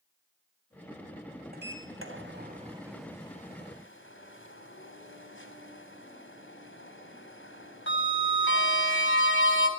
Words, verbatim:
(no speech)